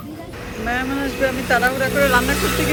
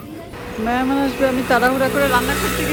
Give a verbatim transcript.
ma'am আসবে, আমি তাড়াহুড়া করে রান্না করতে